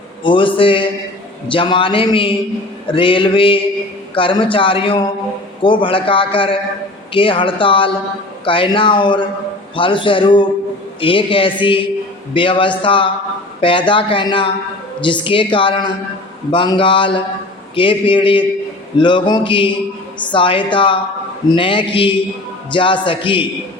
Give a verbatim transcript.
उस ज़माने में रेलवे कर्मचारियों को भड़काकर के हड़ताल करना और फलस्वरूप एक ऐसी व्यवस्था पैदा करना जिसके कारण बंगाल के पीड़ित लोगों की सहायता न की जा सकी।